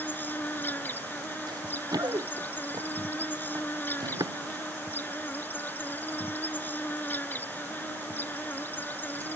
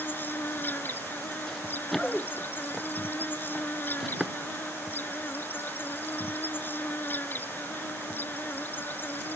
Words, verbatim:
(no speech)